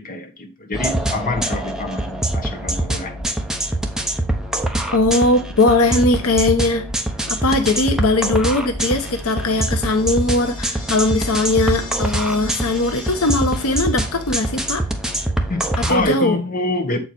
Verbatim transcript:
kayak gitu. Jadi aman kalau di nasional online. Oh, boleh nih kayaknya. Apa jadi balik dulu gitu ya, sekitar kayak ke Sanur. Kalau misalnya uh, Sanur itu sama Lovina dekat nggak sih Pak? Atau oh, jauh? Itu,